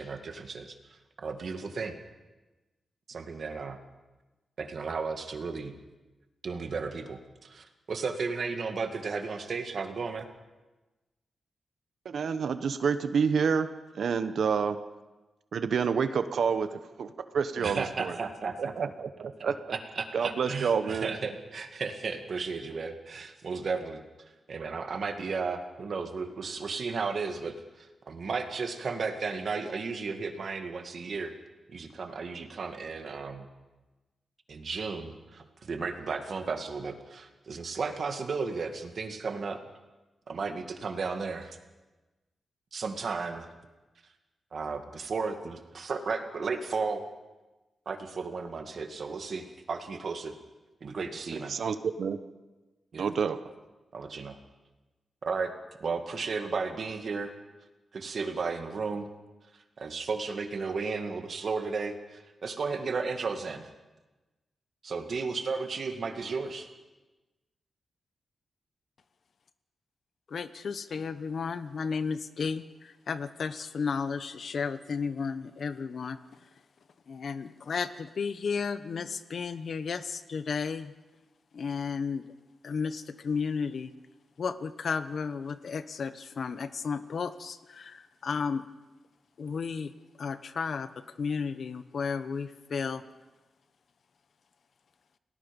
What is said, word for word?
and our differences are a beautiful thing. Something that uh, that can allow us to really do and be better people. What's up, Fabian? How you doing, bud? Good to have you on stage. How's it going, man? Hey, man, uh, just great to be here and uh, ready to be on a wake-up call with the rest of y'all this morning. God bless y'all, man. Appreciate you, man. Most definitely. Hey, man, I, I might be, uh, who knows, we're, we're, we're seeing how it is, but I might just come back down. You know, I, I usually hit Miami once a year. Usually come, I usually come in um, in June for the American Black Film Festival, but there's a slight possibility that some things coming up, I might need to come down there sometime uh, before the right, late fall, right before the winter months hit. So we'll see. I'll keep you posted. It'd be great to see you, man. Sounds good, man. Yeah. No doubt. I'll let you know. All right. Well, appreciate everybody being here. Good to see everybody in the room. As folks are making their way in a little bit slower today, let's go ahead and get our intros in. So, D, we'll start with you. Mike is yours. Great Tuesday, everyone. My name is Dee. I have a thirst for knowledge to share with anyone, everyone. And glad to be here. Missed being here yesterday and I missed the community. What we cover with the excerpts from excellent books. Um, we are a tribe, a community where we feel